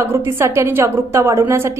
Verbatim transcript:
जागृतीसाठी आणि जागरूकता वाढवण्यासाठी